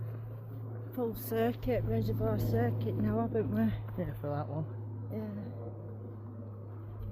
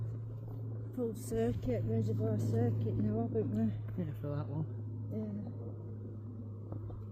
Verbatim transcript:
Full circuit, reservoir circuit now, haven't we? Yeah, for that one. Yeah.